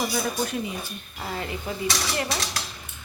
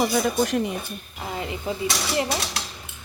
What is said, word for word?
মশলাটা কষে নিয়েছি আর এরপর দিয়ে দিচ্ছি এবার